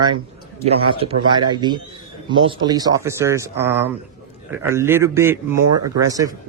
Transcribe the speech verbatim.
You don't have to provide I D. Most police officers um, are a little bit more aggressive